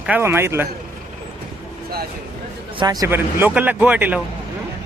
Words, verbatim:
काय बा मागितलं? सहाशे पर्यंत. लोकलला गुवाहाटीला हो